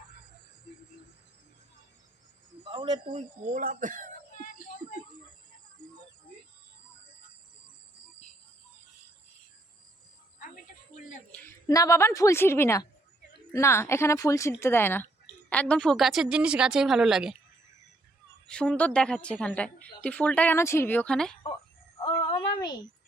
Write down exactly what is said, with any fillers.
Bảo lên tôi cố lắm. না বাবান ফুল ছিঁড়বি না, না এখানে ফুল ছিঁড়তে দেয় না, একদম ফুল গাছের জিনিস গাছেই ভালো লাগে, সুন্দর দেখাচ্ছে এখানটায়। তুই ফুলটা কেন ছিঁড়বি ওখানে? ও মামি